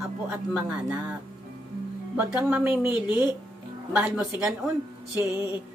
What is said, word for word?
apo at mga anak. Huwag kang mamimili. Mahal mo si ganon, si